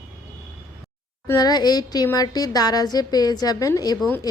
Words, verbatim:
আপনারা এই ট্রিমারটি দারাজে পেয়ে যাবেন এবং